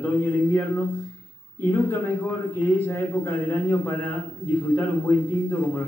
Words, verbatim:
el otoño y el invierno, y nunca mejor que esa época del año para disfrutar un buen tinto como los